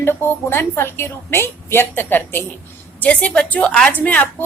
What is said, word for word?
को गुणनफल के रूप में व्यक्त करते हैं। जैसे बच्चों, आज मैं आपको